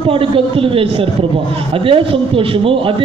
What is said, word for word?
పాడి గంతులు వేశారు ప్రభా. అదే సంతోషము, అదే